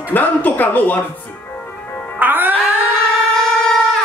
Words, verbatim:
なんとかのワルツ。あー